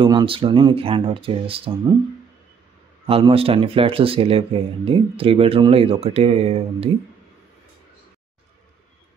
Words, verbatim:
Two మంత్స్లోనే మీకు hand over చేస్తాము. Almost అన్ని ఫ్లాట్స్ సేల్ అయిపోయాయండి. త్రీ బెడ్రూమ్లో ఇది ఒకటే ఉంది.